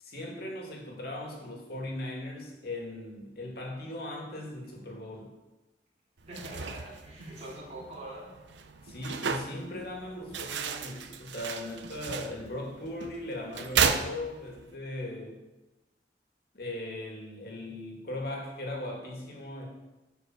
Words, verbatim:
Siempre nos encontrábamos con los cuarenta y nueve ers en el partido antes del Super Bowl. Falta poco, ¿verdad? Sí, pues siempre ganan los cuarenta y nueve ers. O sea, el Brock Purdy le ganó este, el, el quarterback que era guapísimo.